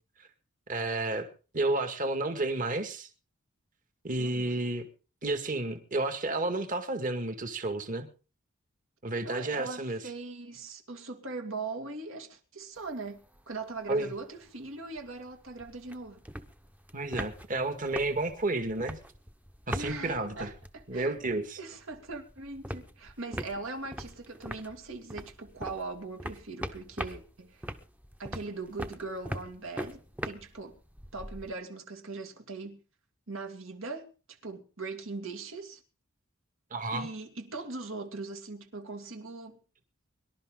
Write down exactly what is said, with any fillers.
É, eu acho que ela não vem mais. E, e assim, eu acho que ela não tá fazendo muitos shows, né? A Ela, verdade é ela essa mesmo. fez o Super Bowl e acho que só, né? Quando ela tava grávida do Oi. outro filho e agora ela tá grávida de novo. Pois é. Ela também é igual um coelho, né? Tá sempre grávida. Meu Deus. Exatamente. Mas ela é uma artista que eu também não sei dizer, tipo, qual álbum eu prefiro, porque aquele do Good Girl Gone Bad tem, tipo, top melhores músicas que eu já escutei na vida, tipo, Breaking Dishes. Aham. E, e todos os outros, assim, tipo, eu consigo.